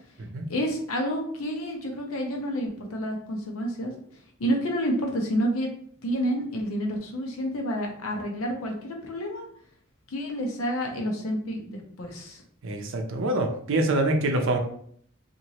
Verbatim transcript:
Ujú. Es algo que yo creo que a ellos no les importan las consecuencias. Y no es que no les importe, sino que tienen el dinero suficiente para arreglar cualquier problema que les haga el Ozempic después. Exacto. Bueno, piensa también que los famosos